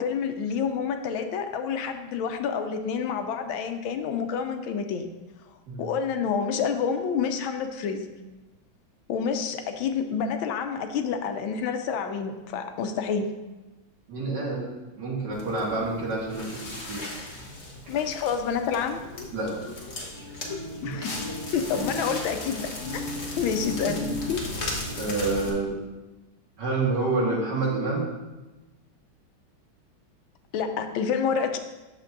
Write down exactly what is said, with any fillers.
فيلم ليهم هما التلاتة، أول حد لوحده أو الاتنين مع بعض أيا كان، ومكون من كلمتين. وقلنا إن هو مش قلب أمه ومش حملة فريزر، ومش أكيد بنات العم، أكيد لأ، لأن إحنا لسه لاعبينه فمستحيل. مين قال؟ ممكن اكون عم بعمل كده عشان بشوف كتير. ماشي خلاص، بنات العم. لا. طب ما أنا قلت أكيد لأ. ماشي اسألني. أه هل هو اللي محمد امام؟ لأ، الفيلم ورقة